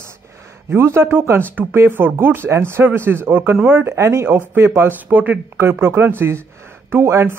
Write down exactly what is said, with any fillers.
Use the tokens to pay for goods and services or convert any of PayPal's supported cryptocurrencies to and